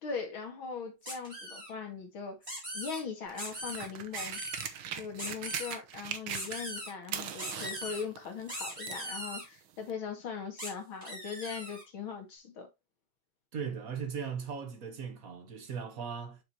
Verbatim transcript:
对，然后这样子的话，你就腌一下，然后放点柠檬，就是柠檬汁，然后你腌一下，然后就可以，或者用烤箱烤一下，然后再配上蒜蓉西兰花，我觉得这样就挺好吃的。对的，而且这样超级的健康，就西兰花